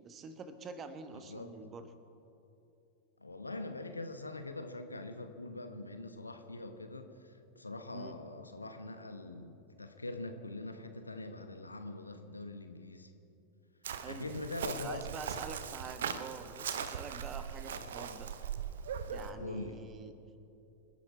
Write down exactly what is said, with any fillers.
بس انت بتشجع مين اصلا من بره؟ والله انا بقالي كذا سنه كده بشجع ليفربول بقى بما ان صلاح فيها وكده. امم. بصراحه صلاح نقل تفكيرنا كلنا في حته تانية بعد اللي عمله ده في الدوري الانجليزي. حلو. غير بقى. كنت عايز بقى اسالك في حاجه، اه كنت عايز اسالك بقى حاجه في الحوار ده. يعني